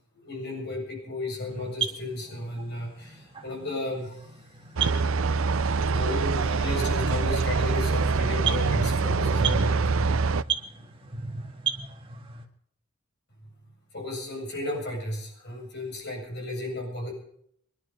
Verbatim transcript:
Indian biopic movies are not just films, uh, and uh, one of the old earliest and strongest categories of Indian biopics focuses on focuses on freedom fighters. Uh, films like The Legend of Bhagat